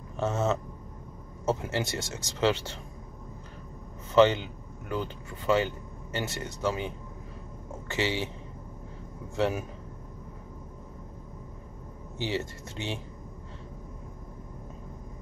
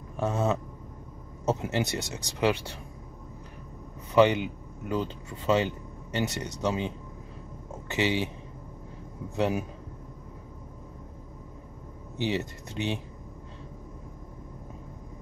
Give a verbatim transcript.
uh, open N C S expert, file load profile N C S dummy. Okay, then E eighty-three